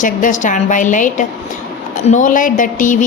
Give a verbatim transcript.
Check the standby light. No light, the T V